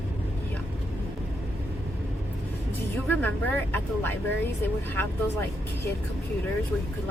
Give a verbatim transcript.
Yeah. Do you remember at the libraries they would have those like kid computers where you could like